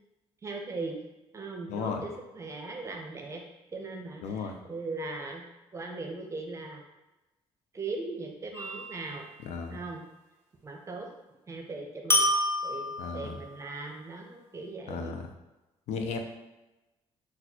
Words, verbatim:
healthy, không Đúng tốt rồi, cho sức khỏe, lành đẹp, cho nên là đúng rồi. là quan điểm của chị là kiếm những cái món nào À, không mà tốt, healthy cho mình thì thì à, mình làm đó, kiểu vậy. à, như em